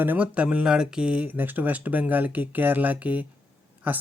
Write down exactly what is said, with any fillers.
ఏమో తమిళనాడుకి, next west బెంగాల్కి, కేరళకి,